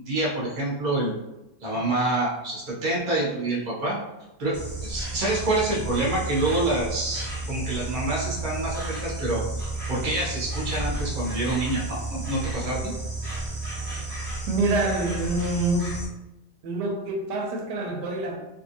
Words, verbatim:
Día, por ejemplo, el la mamá, pues, está atenta y y el papá, pero, s ¿sabes cuál es el problema? Que luego las como que las mamás están más atentas, pero porque ellas escuchan antes cuando llega un niño, ¿no? ¿No no te ha pasado a ti? Mira, mm, lo que pasa es que a lo mejor y la